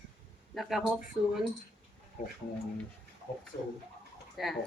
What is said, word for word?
แล้วก็หกศูนย์หกหนึ่งหกศูนย์จ้ะ